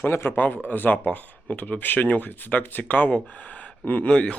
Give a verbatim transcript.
У мене пропав запах. Ну, тобто, ще нюх, це так цікаво. Ну,